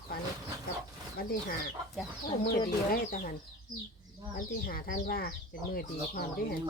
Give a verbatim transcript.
ฝันกับวันที่ห้าจ้ะมือดีเลยตาหันวันที่ห้าท่านว่าเป็นมือดีพร้อมด้วยหัน